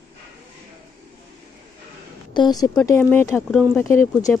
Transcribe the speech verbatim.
तो सेपटे आम ठाकुर पाखे पूजा